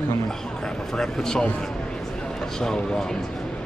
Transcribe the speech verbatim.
Coming. Oh crap, I forgot to put salt in it. So, um,